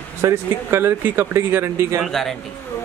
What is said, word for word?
Sir इसकी colour की कपड़े की गारंटी क्या है? गारंटी